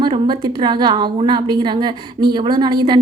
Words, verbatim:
ரொம்ப திட்டுறாங்க. ஆவுன்னா அப்படிங்கிறாங்க. நீ எவ்வளோ நாளைக்கு தான்